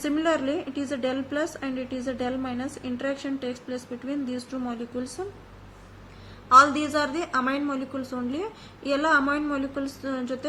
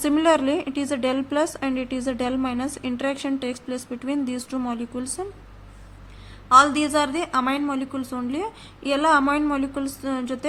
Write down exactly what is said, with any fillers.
Similarly, it is a del plus and it is a del minus. Interaction takes place between these two molecules. All these are the amine molecules only. ಎಲ್ಲ amine molecules ಜೊತೆ